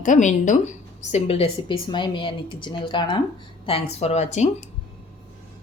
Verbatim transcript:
ఇంకా വീണ്ടും സിമ്പിൾ റെസിപ്പീസുമായി ഞാൻ കിച്ചണിൽ കാണാം. Thanks for watching.